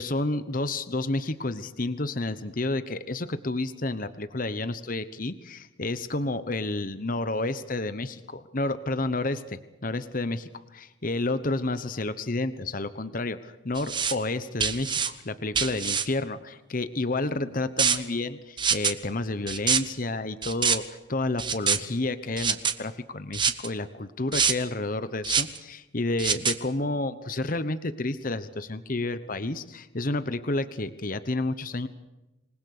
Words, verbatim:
son dos, dos Méxicos distintos en el sentido de que eso que tú viste en la película de Ya no estoy aquí es como el noroeste de México, Nor- perdón, noreste, noreste de México. Y el otro es más hacia el occidente, o sea, lo contrario, noroeste de México, la película del infierno, que igual retrata muy bien eh, temas de violencia y todo, toda la apología que hay al narcotráfico en México y la cultura que hay alrededor de eso y de, de cómo pues es realmente triste la situación que vive el país. Es una película que, que ya tiene muchos años